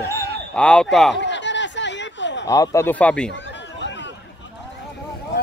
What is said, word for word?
Alta. Alta do Fabinho.